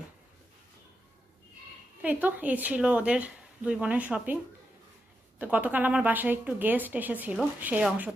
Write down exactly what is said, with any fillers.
এই তো এই ছিল ওদের দুই বোনের শপিং। তো গতকাল আমার বাসায় একটু গেস্ট এসেছিল, সেই অংশ